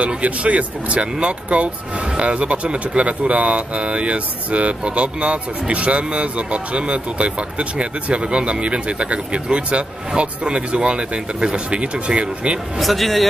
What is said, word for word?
G trzy jest funkcja knockcode. Zobaczymy, czy klawiatura jest podobna, coś wpiszemy, zobaczymy. Tutaj faktycznie edycja wygląda mniej więcej tak jak w G trzy. Od strony wizualnej ten interfejs właściwie niczym się nie różni. W zasadzie